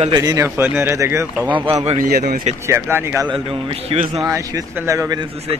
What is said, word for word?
already ने phone हो रहा था कि पापा पापा मिल गया तुम इसके चैपला निकाल तुम शूज वहाँ शूज पहन लगा उससे